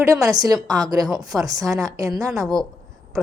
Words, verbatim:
യുടെ മനസ്സിലും ആഗ്രഹം ഫർസാന എന്നാണവോ